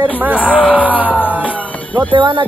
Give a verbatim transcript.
Más. No te van a